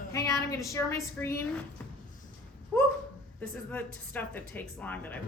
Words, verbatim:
Hang on, I'm gonna share my screen. Woo! This is the stuff that takes long that I've